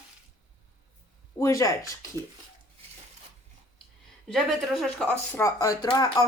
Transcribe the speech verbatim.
łyżeczki. Żeby troszeczkę ostro, trochę